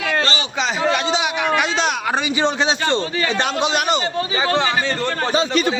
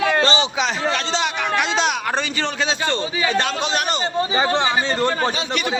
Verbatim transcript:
কাজুদা কাজুদা আঠারো ইঞ্চি রোল খেতে এসছো, দাম কত জানো? দেখো আমি রোল